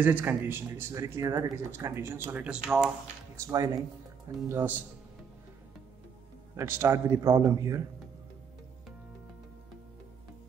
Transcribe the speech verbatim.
It is edge condition. It is very clear that it is edge condition. So let us draw xy line and just let's start with the problem here.